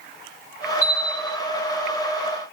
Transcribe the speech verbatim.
(no speech)